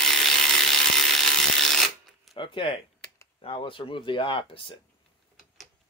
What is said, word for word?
Okay, now let's remove the opposite.